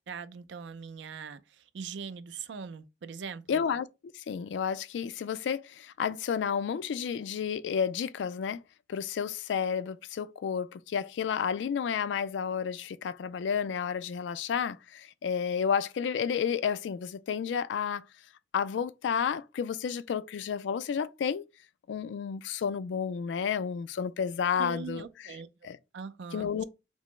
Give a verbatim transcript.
Dado então a minha higiene do sono, por exemplo? Eu acho que sim, eu acho que se você adicionar um monte de de, eh, dicas, né, para o seu cérebro, para o seu corpo, que aquilo ali não é a mais a hora de ficar trabalhando, é a hora de relaxar, eh, eu acho que ele ele ele é assim, você tende a a voltar, porque você já pelo que já falou, você já tem um um sono bom, né, um sono Sim, pesado, ok. eh, que Aham. não não